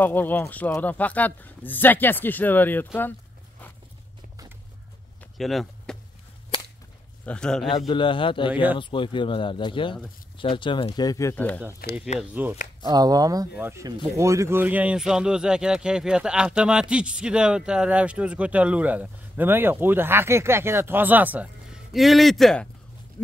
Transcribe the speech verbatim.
Qo'rg'on qishlog'idan faqat zakasga ishlayverayotgan. Keling. Abdulahad akamiz qo'yib bermalardi aka. Charchamang, kayfiyatli. Kayfiyat zo'r. A'lomi? Bu qo'yni ko'rgan insonda o'zi akalar kayfiyati avtomatikda ravishda o'zi ko'tarilaveradi. Nimaga? Qo'yda haqiqiy akalar tozasi. Elita